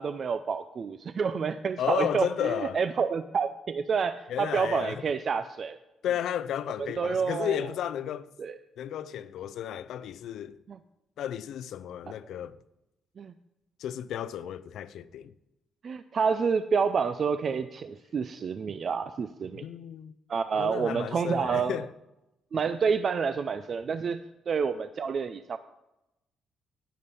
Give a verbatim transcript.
都没有保固，所以我们很少用 Apple 的产品。哦、虽然它标榜也可以下水，对啊，它的标榜可以下水，可是也不知道能够能够潜多深啊，到底是到底是什么那个就是标准，我也不太确定。它是标榜说可以潜四十米啦，四十米。嗯、呃，我们通常蛮对一般人来说蛮深的，但是对于我们教练以上。